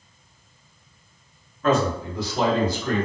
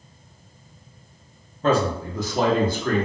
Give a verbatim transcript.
Presently the sliding screen